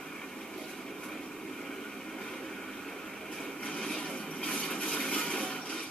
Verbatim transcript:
(no speech)